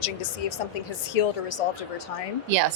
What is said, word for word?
to see if something has healed or resolved over time. Yes.